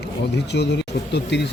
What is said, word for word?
অধীর চৌধুরী সত্তর তিরিশ